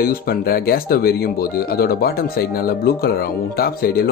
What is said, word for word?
use பண்ற gas stove எரியும் போது அதோட பாட்டம் சைடு நல்ல ப்ளூ கலராகவும் டாப் சைடு